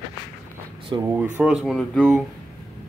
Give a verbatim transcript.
So what we first want to do